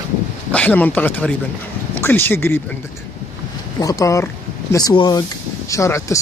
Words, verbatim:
أحلى منطقة تقريبا، وكل شيء قريب عندك، القطار، الأسواق، شارع التسوق.